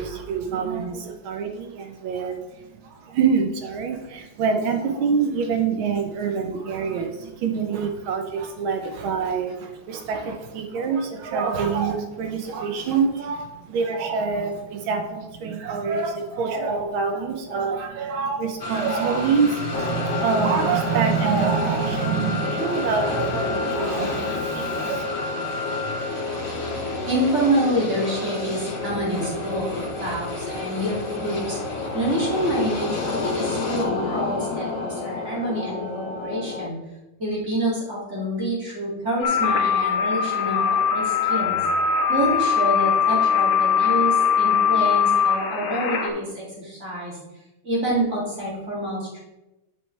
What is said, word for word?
If you follow his authority and with sorry, with empathy, even in urban areas. Community projects led by respected figures attracting youth participation, leadership, examples reinforce the cultural values of responsibilities, um, respect, and cooperation. Informal leadership is an example of vows and youth groups. Indonesia might eventually assume roles that foster harmony and cooperation. Filipinos often lead through charisma and relational skills. Both show that cultural values influence how authority is exercised, even outside formal